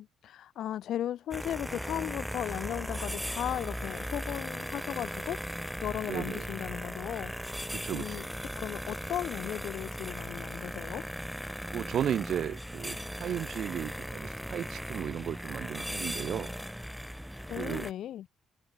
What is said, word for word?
아 재료 손질부터 처음부터 양념장까지 다 이렇게 소분하셔 가지고 여러 개 네네. 만드신다는 거죠? 그쵸, 그쵸. 음 그러면 어떤 메뉴들을 주로 많이 만드세요? 뭐 저는 인제 그 타이 음식을 이제 타이 치킨 뭐 이런 걸 좀 만드는 편인데요. 오 그 네.